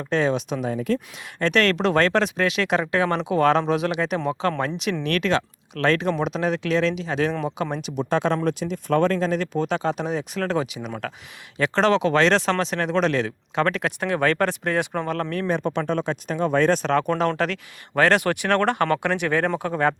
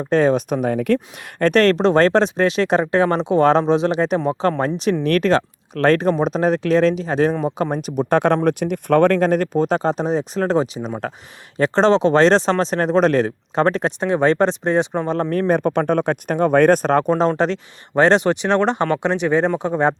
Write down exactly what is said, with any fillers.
ఒకటే వస్తుంది ఆయనకి. అయితే ఇప్పుడు వైపర్ స్ప్రే చేసి కరెక్ట్గా మనకు వారం రోజులకైతే మొక్క మంచి నీట్గా లైట్గా ముడత అనేది క్లియర్ అయింది. అదేవిధంగా మొక్క మంచి బుట్టాకారంలో వచ్చింది. ఫ్లవరింగ్ అనేది పూత కాత అనేది ఎక్సలెంట్గా వచ్చింది అనమాట. ఎక్కడ ఒక వైరస్ సమస్య అనేది కూడా లేదు. కాబట్టి ఖచ్చితంగా వైపర్ స్ప్రే చేసుకోవడం వల్ల మీ మిరప పంటలో ఖచ్చితంగా వైరస్ రాకుండా ఉంటుంది. వైరస్ వచ్చినా కూడా ఆ మొక్క నుంచి వేరే మొక్కకు వ్యాప్తి